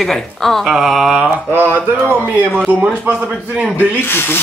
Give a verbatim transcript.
Egai. Ah. Ah, dă-mi o mie, mă. Tu mănânci pe asta pentru tine în deliciu, tu.